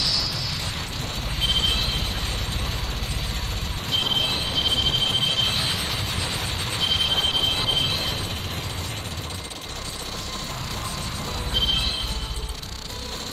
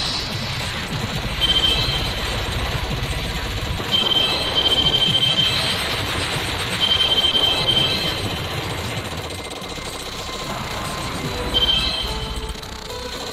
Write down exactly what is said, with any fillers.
(no speech)